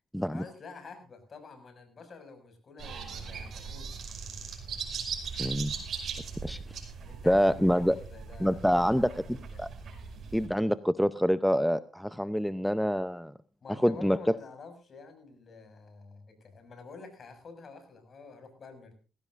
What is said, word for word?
بعد. خلاص لا هكبر طبعا، ما انا البشر لو مسكونا مش هيعتقوني. مم. بس ماشي. انت ايه ده ما ده تفكير زي ما ده؟ انت عندك اكيد. اكيد عندك قدرات خارقة. آه، هعمل ان انا ما انت هاخد برضو ما مركب. بتعرفش يعني ال الك- اما انا بقول لك هاخدها واخلع اه اروح بقى المريخ.